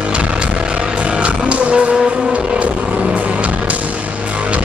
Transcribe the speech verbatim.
(no speech)